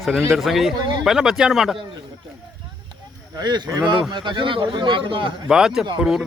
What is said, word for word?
ਸੁਰਿੰਦਰ ਸਿੰਘ ਜੀ ਪਹਿਲਾਂ ਬੱਚਿਆਂ ਨੂੰ ਵੰਡ, ਬਾਅਦ ਚ ਫਰੂਟ